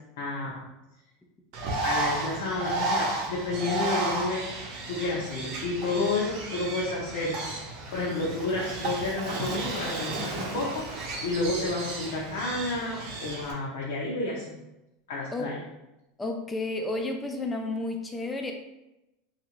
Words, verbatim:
a esa manera, dependiendo de dónde tú quieras ir. Y todo eso tú lo puedes hacer. Por ejemplo, tú puedes coger la comida para que no un poco y luego te vas a Punta Cana o a Valladolid y así, a las O- playas. ok, oye, pues suena muy chévere.